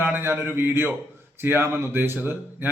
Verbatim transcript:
ഞാനൊരു വീഡിയോ ചെയ്യാമെന്ന് ഉദ്ദേശിച്ചത്. ഞാൻ